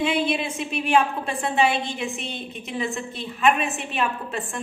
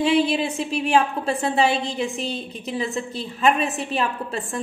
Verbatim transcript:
है ये रेसिपी भी आपको पसंद आएगी। जैसी किचन लज़्ज़त की हर रेसिपी आपको पसंद